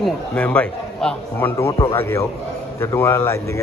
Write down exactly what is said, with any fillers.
mais Mbaye man du ma toog ak yow te du ma la laaj li